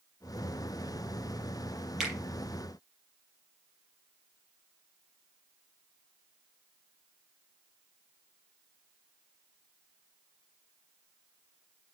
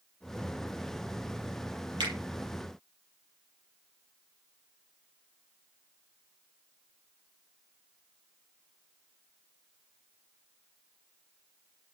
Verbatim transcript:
(no speech)